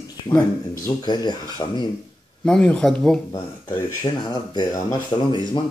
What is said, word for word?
תשמע, הם, הם זוג כאלה חכמים. מה מיוחד בו? אתה יושן עליו ברמה שאתה לא הזמנת